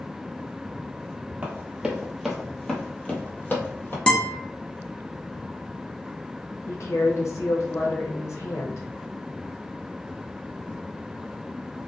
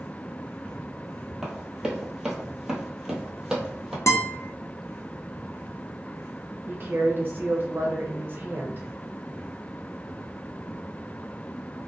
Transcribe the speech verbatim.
He carried a sealed letter in his hand.